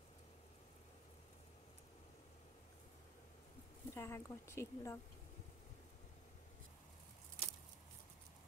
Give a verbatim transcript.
Drága csillag.